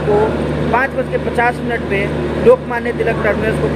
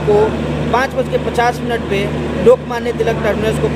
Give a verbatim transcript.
को पाँच बज के पचास मिनट पे लोकमान्य तिलक टर्मिनस को